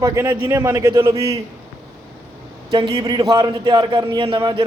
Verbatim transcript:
ਆਪਾਂ ਕਹਿੰਦੇ ਜਿਹਨੇ ਮੰਨ ਕੇ ਚਲੋ ਵੀ ਚੰਗੀ ਬਰੀਡ ਫਾਰਮ 'ਚ ਤਿਆਰ ਕਰਨੀ ਹੈ, ਨਵਾਂ